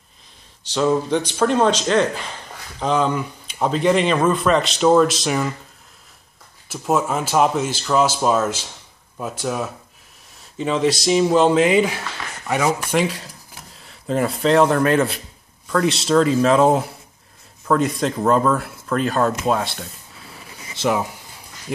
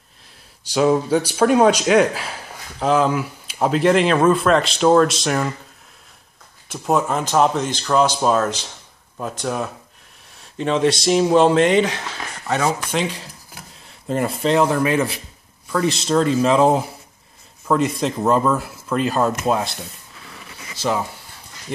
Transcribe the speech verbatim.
So that's pretty much it. Um, I'll be getting a roof rack storage soon to put on top of these crossbars. But, uh, you know, they seem well made. I don't think they're going to fail. They're made of pretty sturdy metal, pretty thick rubber, pretty hard plastic. So...